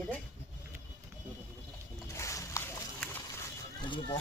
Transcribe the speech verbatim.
এদিকে